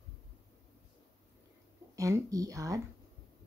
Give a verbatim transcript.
N E R